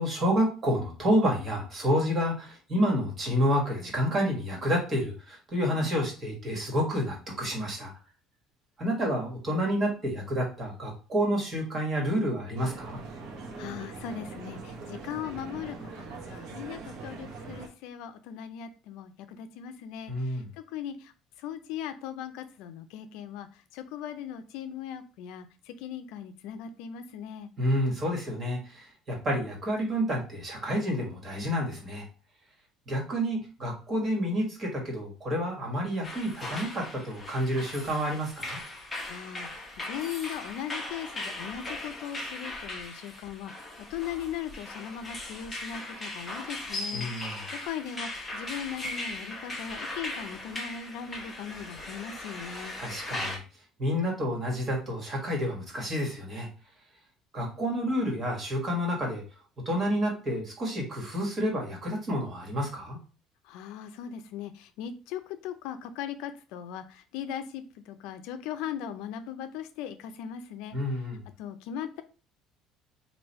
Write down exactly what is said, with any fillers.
小学校の当番や掃除が今のチームワークや時間管理に役立っているという話をしていてすごく納得しました。あなたが大人になって役立った学校の習慣やルールはありますか？ああ、そうですね。時間を守ることとみんなと協力する姿勢は大人になっても役立ちますね。うん、特に掃除や当番活動の経験は職場でのチームワークや責任感につながっていますね。うん、そうですよね。やっぱり役割分担って社会人でも大事なんですね。逆に学校で身につけたけど、これはあまり役に立たなかったと感じる習慣はありますか？うん、全員が同じペースで同じことをするという習慣は大人になるとそのまま通用しないことが多いですね。うん、社会では自分なりのやり方や意見が求められる場面が増えますよね。確かに。みんなと同じだと社会では難しいですよね。学校のルールや習慣の中で大人になって少し工夫すれば役立つものはありますか？ああ、そうですね。日直とか係活動はリーダーシップとか状況判断を学ぶ場として活かせますね。うんうん。あと、決まった